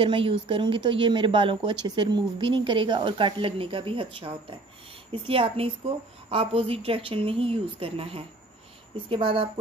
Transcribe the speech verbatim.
अगर मैं यूज़ करूँगी तो ये मेरे बालों को अच्छे से रिमूव भी नहीं करेगा और कट लगने का भी खदशा होता है, इसलिए आपने इसको अपोजिट डायरेक्शन में ही यूज़ करना है। इसके बाद आपको